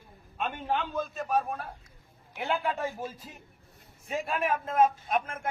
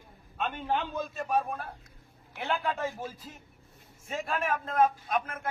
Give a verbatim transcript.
আমি নাম বলতে পারবো না, এলাকাটাই বলছি, সেখানে আপনারা আপনার